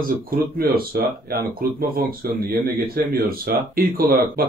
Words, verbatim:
kurutmuyorsa, yani kurutma fonksiyonunu yerine getiremiyorsa ilk olarak bak